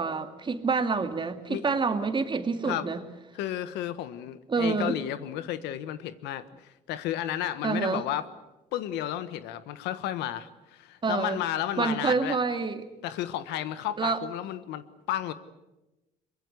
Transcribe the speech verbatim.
พริกบ้านเราอีกนะพริกบ้านเราไม่ได้เผ็ดที่สุดนะคือคือผมในเกาหลีผมก็เคยเจอที่มันเผ็ดมากแต่คืออันนั้นอ่ะมันไม่ได้แบบว่าปึ้งเดียวแล้วมันเผ็ดอะมันค่อยๆมาแล้วมันมาแล้วมันมานานด้วยแต่คือของไทยมันเข้าปากปุ๊บแล้วมันมันปั้ง